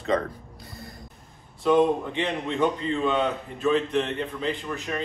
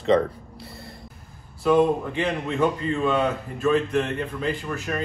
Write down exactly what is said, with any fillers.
guard. So again, we hope you uh, enjoyed the information we're sharing.